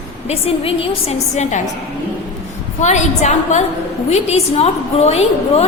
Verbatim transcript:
Distinguishing sentences. For example, wheat is not growing grown